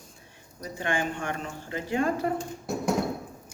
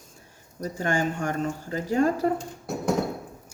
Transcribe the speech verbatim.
Витираємо гарно радіатор.